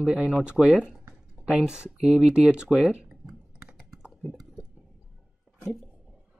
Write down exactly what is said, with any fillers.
by I naught square times A V T H square, right?